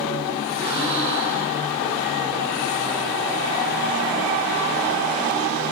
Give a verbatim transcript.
(no speech)